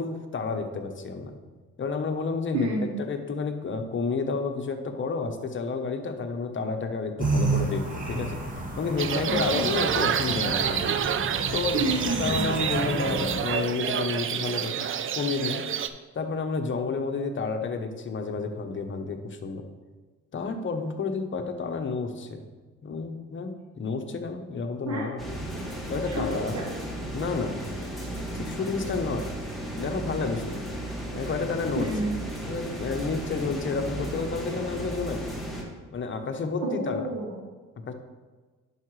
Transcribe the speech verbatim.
তাড়া দেখতে পাচ্ছি আমরা। এবার আমরা বললাম যে হুম। হেডলাইটটাকে একটুখানি কমিয়ে দাও বা কিছু একটা করো, আস্তে চালাও গাড়িটা, তাহলে আমরা তাড়াটাকে আর একটু ভালো করে দেখবো, ঠিক আছে? আমাকে হেডলাইটের আওয়াজে একটু অসুবিধা হচ্ছে। তো তারপরে আমি বললাম ভালো কমিয়ে দিই। তারপরে আমরা জঙ্গলের মধ্যে দিয়ে তারাটাকে দেখছি মাঝে মাঝে ফাঁক দিয়ে ফাঁক দিয়ে, খুব সুন্দর। তারপর হুট করে দেখি কয়েকটা তারা নড়ছে। হ্যাঁ, নড়ছে কেন? এরকম তো নয়। কয়েকটা তারা, না না শুটিং স্টার নয়, দেখো ভালো লাগে শুধু কয়েকটা তারা নড়ছে, নিচ্ছে নড়ছে, এরকম করতে করতে না, মানে আকাশে ভর্তি তারা, আকাশ